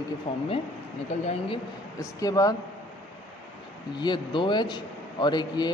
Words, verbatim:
के फॉर्म में निकल जाएंगे। इसके बाद ये दो एच और एक ये